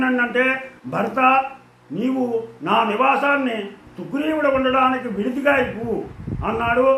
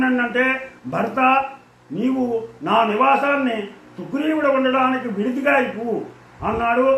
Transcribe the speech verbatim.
అంటే భర్త నీవు నా నివాసాన్ని సుగ్రీవుడు ఉండడానికి విడిదిగా ఇవ్వు అన్నాడు.